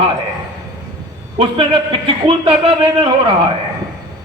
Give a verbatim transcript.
है, उसमें प्रतिकूलता का वेदन हो रहा है।